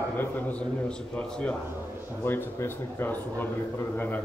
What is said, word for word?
Dakle, jedna zanimljiva situacija. Dvojica pesnika su dobili prve dve nagrade.